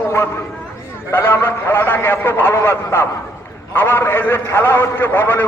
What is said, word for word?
তাহলে আমরা খেলাটাকে এত ভালোবাসতাম। আমার এই যে খেলা হচ্ছে ভবনে